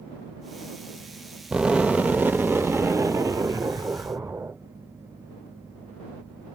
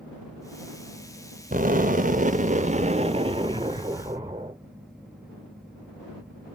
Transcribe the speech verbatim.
(no speech)